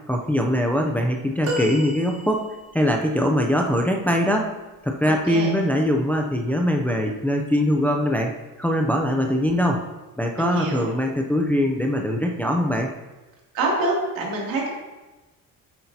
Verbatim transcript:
Còn khi dọn lều á, thì bạn hãy kiểm tra kỹ những cái góc khuất hay là cái chỗ mà gió thổi rác bay đó. Thật ra pin với lại dùng á, thì nhớ mang về nơi chuyên thu gom nha bạn, không nên bỏ lại ngoài tự nhiên đâu. Bạn có Hiểu. thường mang theo túi riêng để mà đựng rác nhỏ không bạn? Có chứ, tại mình thấy